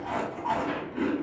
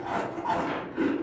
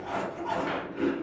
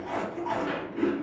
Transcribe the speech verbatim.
(no speech)